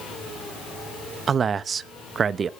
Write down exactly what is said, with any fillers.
Alas, cried the